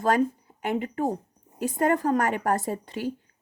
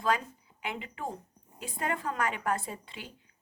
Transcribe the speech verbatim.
One and to. इस तरफ हमारे पास है थ्री,